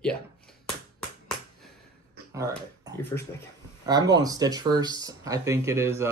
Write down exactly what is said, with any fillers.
Yeah. All right. Your first pick. I'm going with Stitch first. I think it is... Uh,